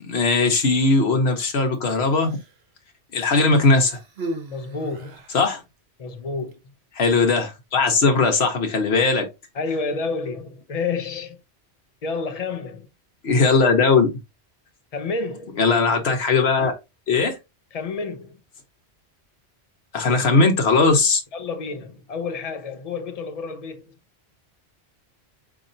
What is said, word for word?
ماشي، قلنا بتشتغل بالكهرباء. الحاجة دي مكنسة. مظبوط. صح؟ مظبوط. حلو ده، واحد صفر يا صاحبي، خلي بالك. ايوه يا دولي، ماشي. يلا خمن. يلا يا دولي. خمنت. يلا انا هحط لك حاجة بقى. ايه؟ خمن. انا خمنت خلاص. يلا بينا. اول حاجه، جوه البيت ولا بره البيت؟